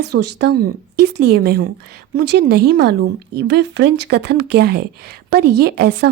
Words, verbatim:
सोचता हूँ इसलिए मैं हूँ। मुझे नहीं मालूम वे फ्रेंच कथन क्या है, पर ये ऐसा